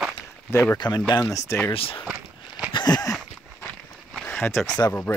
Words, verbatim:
they were coming down the stairs. I took several breaks.